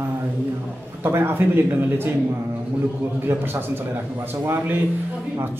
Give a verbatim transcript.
तपाईँ आफै पनि एकदमले चाहिँ मुलुकको गृह प्रशासन चलाइराख्नु भएको छ। उहाँहरूले